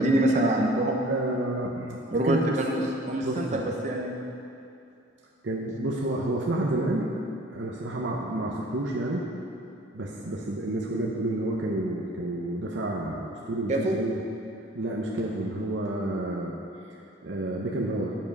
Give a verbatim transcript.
اديني مثلا ربع التكلس مستمتع بس يعني كان بص هو هو في واحد زمان انا الصراحه ما ما عصرتوش يعني بس بس الناس كلها بتقول ان هو كان كان مدافع اسطوري. كافو؟ لا مش كافو، هو آه بيكن باور.